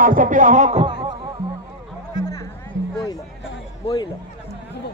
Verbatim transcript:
Sepiak Hok. Boy lah. Boy lah.